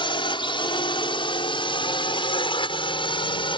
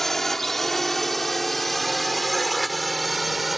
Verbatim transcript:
(no speech)